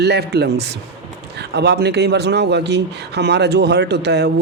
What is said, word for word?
Left lungs. अब आपने कई बार सुना होगा कि हमारा जो हार्ट होता है वो